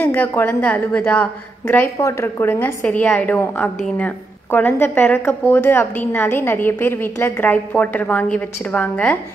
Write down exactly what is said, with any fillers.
எங்கள் குழந்தை அழுவுதா, Ghraib water கொடுங்க சரியாயிடும் அப்படின்னு. குழந்தை பிறக்க போகுது அப்படின்னாலே நிறைய பேர் வீட்டில் கிரைப் வாட்டர் வாங்கி வச்சுருவாங்க.